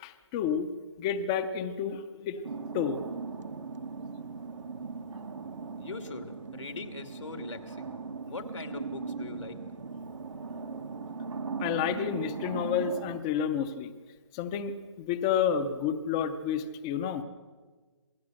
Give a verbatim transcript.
to get back into it too. You should. Reading is so relaxing. What kind of books do you like? I like the mystery novels and thriller mostly. Something with a good plot twist, you know.